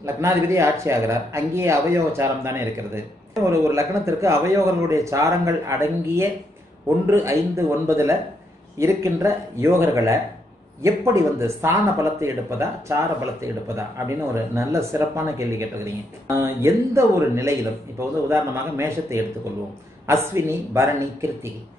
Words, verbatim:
லக்னாதிபதி ஆட்சி ஆகிறார், அங்கேயே அவயோக சாரம் தானே இருக்கிறது. ஒரு ஒரு லக்னத்திற்கு அவயோகர்களுடைய சாரங்கள் அடங்கிய ஒன்று ஐந்து ஒன்பதுல இருக்கின்ற யோகர்களை எப்படி வந்து ஸ்தான பலத்தை எடுப்பதா சார பலத்தை எடுப்பதா அப்படின்னு ஒரு நல்ல சிறப்பான கேள்வி கேட்டுக்கிறீங்க. எந்த ஒரு நிலையிலும் இப்போ வந்து உதாரணமாக மேஷத்தை எடுத்துக்கொள்வோம். அஸ்வினி, பரணி, கிருத்திகை